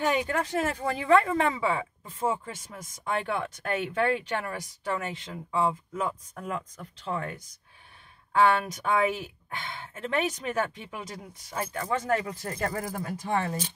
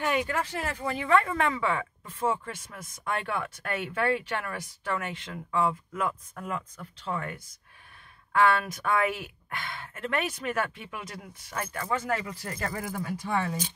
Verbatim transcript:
Hey, good afternoon everyone. You might remember before Christmas I got a very generous donation of lots and lots of toys, and I it amazed me that people didn't I, I wasn't able to get rid of them entirely.